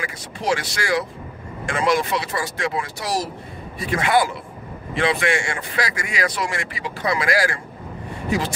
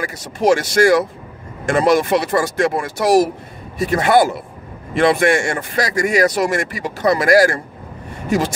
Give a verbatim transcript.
can support himself and a motherfucker trying to step on his toe, he can holler. You know what I'm saying? And the fact that he had so many people coming at him, he was